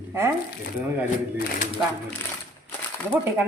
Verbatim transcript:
ഏഹ് പൊട്ടിക്ക